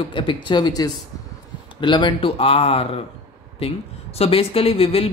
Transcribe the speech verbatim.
a picture which is relevant to our thing. So basically we will